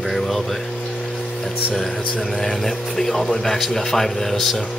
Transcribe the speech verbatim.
very well, but that's uh, that's in there, and then putting it all the way back, so we got five of those. So